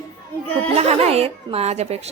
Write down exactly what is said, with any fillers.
खूप लहान आहेत माझ्यापेक्षा.